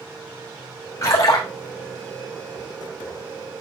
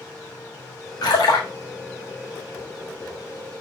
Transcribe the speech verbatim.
(no speech)